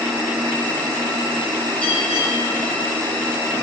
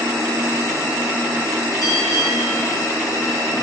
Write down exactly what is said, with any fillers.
(no speech)